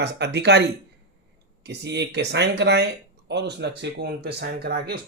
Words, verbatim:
अधिकारी किसी एक के साइन कराएं और उस नक्शे को उन पे साइन करा के